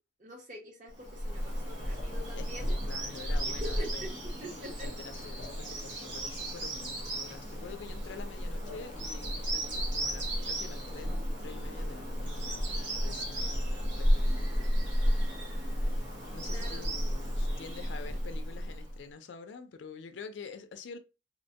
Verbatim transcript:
No sé, quizás porque se me pasó rápido también. Claro, era bueno de desesperación. Pero eso fueron muchas horas. Recuerdo que yo entré a la medianoche y salí como a las casi a las tres, tres y media de la mañana. No sé si tiendes a ver películas en estrenos ahora, pero yo creo que es, ha sido el